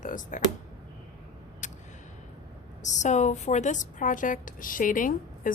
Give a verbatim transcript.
those there. So for this project, shading is